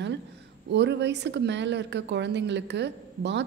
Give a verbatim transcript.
ஒரு வயசுக்கு மேலே இருக்க குழந்தைங்களுக்கு பாத்